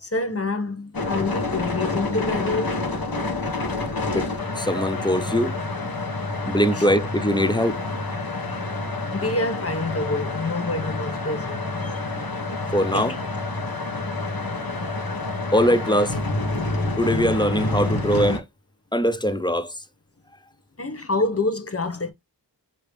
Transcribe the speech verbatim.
Sir, ma'am, are we communicating together? Did someone force you? Blink twice if you need help. We are fine covered. Nobody was busy. For now, alright class. Today we are learning how to draw and understand graphs. And how those graphs